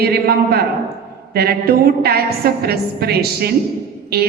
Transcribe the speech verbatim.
Remember, there are two types of respiration,